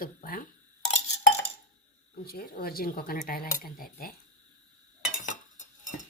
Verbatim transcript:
ತುಪ್ಪ, ಒಂಚೂರು Virgin coconut oil ಹಾಕ್ಕೊಂತ ಇದ್ದೆ.